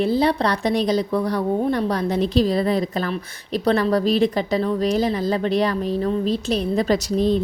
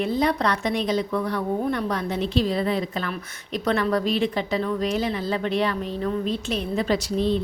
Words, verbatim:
எல்லா பிரார்த்தனைகளுக்காகவும் நம்ம அந்த அன்னைக்கு விரதம் இருக்கலாம். இப்போ நம்ம வீடு கட்டணும், வேலை நல்லபடியாக அமையணும், வீட்டில் எந்த பிரச்சனையும்